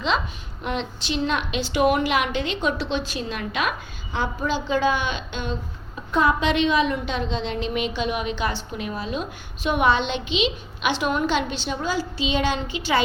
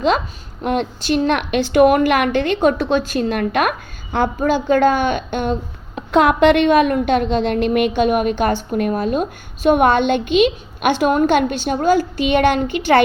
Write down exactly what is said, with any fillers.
చిన్న స్టోన్ లాంటిది కొట్టుకొచ్చిందంట. అప్పుడు అక్కడ కాపరి వాళ్ళు ఉంటారు కదండి, మేకలు అవి కాసుకునే వాళ్ళు. సో వాళ్ళకి ఆ స్టోన్ కనిపించినప్పుడు వాళ్ళు తీయడానికి ట్రై